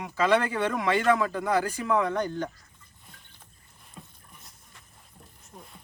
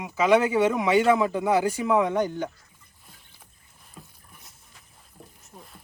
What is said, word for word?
கலவைக்கு வெறும் மைதா மட்டும்தான், அரிசி மாவெல்லாம் இல்லை.